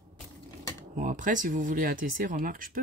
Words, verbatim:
Bon, après, si vous voulez attester, remarque, je peux.